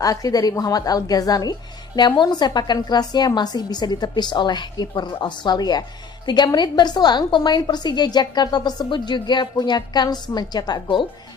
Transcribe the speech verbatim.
aksi dari Muhammad Al-Ghazali, namun sepakan kerasnya masih bisa ditepis oleh kiper Australia. Tiga menit berselang, pemain Persija Jakarta tersebut juga punya kans mencetak gol.